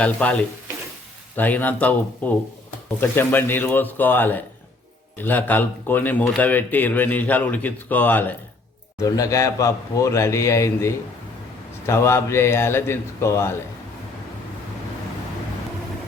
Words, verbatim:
కలపాలి. తగినంత ఉప్పు, ఒక చెంబడి నీళ్ళు పోసుకోవాలి. ఇలా కలుపుకొని మూత పెట్టి ఇరవై నిమిషాలు ఉడికించుకోవాలి. దొండకాయ పప్పు రెడీ అయింది. స్టవ్ ఆఫ్ చేయాలి, దించుకోవాలి.